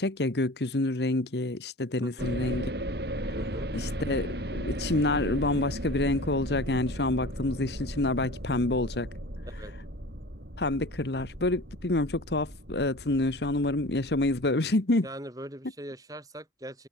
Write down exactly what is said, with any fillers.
Tek ya gökyüzünün rengi, işte denizin rengi, Hı hı. işte çimler bambaşka bir renk olacak. Yani şu an baktığımız yeşil çimler belki pembe olacak. Evet. Pembe kırlar. Böyle bilmiyorum, çok tuhaf e, tınlıyor şu an. Umarım yaşamayız böyle bir şey. Yani böyle bir şey yaşarsak gerçekten